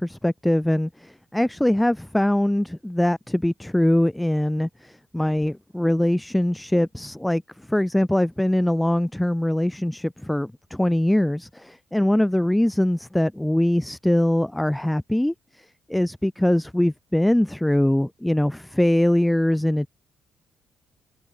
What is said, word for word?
perspective. And I actually have found that to be true in my relationships. Like, for example, I've been in a long-term relationship for twenty years. And one of the reasons that we still are happy is because we've been through, you know, failures and